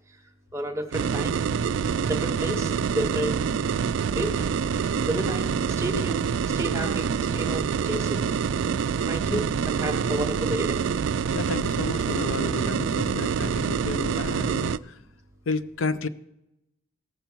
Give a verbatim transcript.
or a different time, different place, different way. Till the time, stay tuned, stay happy, stay home, stay safe. Thank you and have a wonderful day ahead. Yeah, thank you so much for the valuable time. And I think we'll, uh, we'll connect